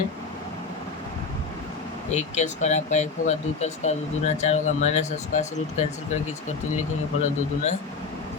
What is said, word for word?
एक के स्क्वायर आपका एक होगा, दो का स्क्वायर दो दूना चार होगा, माइनस स्क्वायर से रूट कैंसिल करके इसको तीन लिखेंगे, बोलो दो दूना